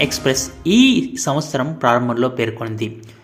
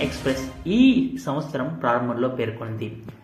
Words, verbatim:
Express ఈ సంవత్సరం ప్రారంభంలో పేర్కొంది.